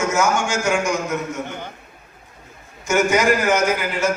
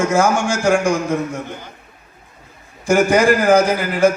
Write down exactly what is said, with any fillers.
கிராமமே திரண்டு வந்திருந்தது. திரு தேரணிராஜன் என்னிடம்